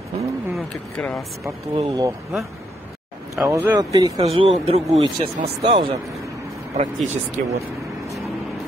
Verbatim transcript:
М-м, как раз поплыло, да? А уже вот перехожу в другую часть моста уже практически вот.